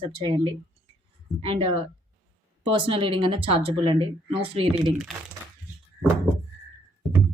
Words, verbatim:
Subscribe చేయండి. And personal reading అనేది chargeable అండి, నో ఫ్రీ రీడింగ్.